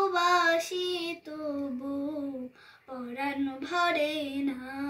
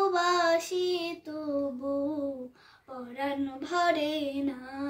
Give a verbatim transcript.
ভালোবাসি তবু পরাণ ভরে না।